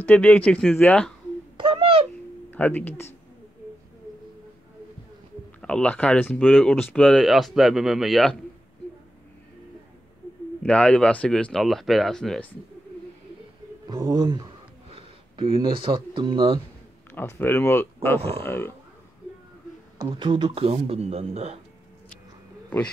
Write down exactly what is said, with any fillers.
Bir yere gideceksiniz ya. Tamam. Hadi git. Allah kahretsin, böyle orospulara asla emememe ya. Ne hali varsa görsün, Allah belasını versin. Oğlum, birine sattım lan. Aferin oğlum. Aferin. Oh. Kurtulduk lan bundan da.